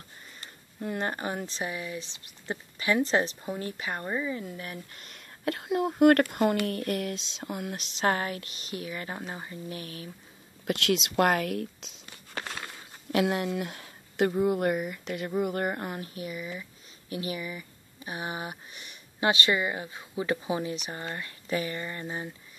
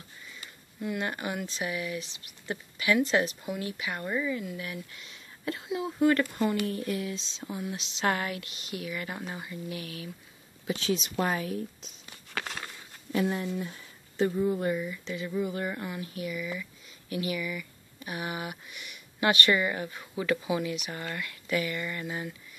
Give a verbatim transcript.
And that one says, the pen says Pony Power, and then I don't know who the pony is on the side here. I don't know her name, but she's white. And then the ruler, there's a ruler on here, in here. Uh, not sure of who the ponies are there, and then